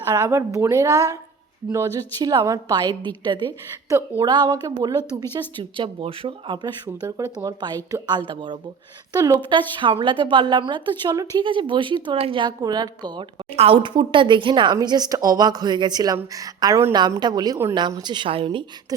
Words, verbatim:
আর আমার বোনেরা নজর ছিল আমার পায়ের দিকটাতে, তো ওরা আমাকে বললো তুমি জাস্ট চুপচাপ বসো, আমরা সুন্দর করে তোমার পায়ে একটু আলতা পরাবো। তো লোভটা সামলাতে পারলাম না, তো চলো ঠিক আছে বসি, তোরা যা করার কর। আউটপুটটা দেখে না আমি জাস্ট অবাক হয়ে গেছিলাম। আর ওর নামটা বলি, ওর নাম হচ্ছে সায়নী। তো